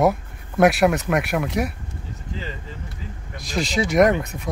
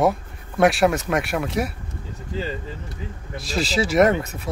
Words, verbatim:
Ó, como é que chama isso? Como é que chama aqui? Esse aqui é, eu não vi. Xixi de égua que você falou.